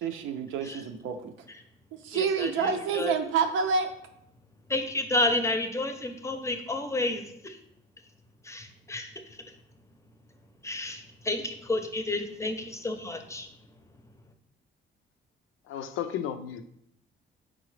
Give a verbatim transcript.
This she rejoices in public. She yes, rejoices in public. Thank you, darling. I rejoice in public always. Thank you, Coach Eden. Thank you so much. I was talking of you.